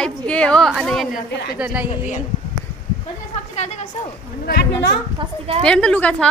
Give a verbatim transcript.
आइपुगे हो अनि यहाँ सबैजना यही मेरो त लुगा छ